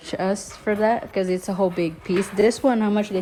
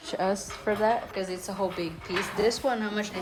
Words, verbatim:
us for that because it's a whole big piece. This one, how much?